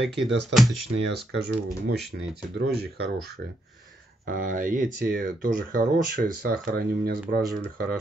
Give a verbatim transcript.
Такие достаточно, я скажу, мощные эти дрожжи, хорошие. Эти тоже хорошие, сахар они у меня сбраживали хорошо.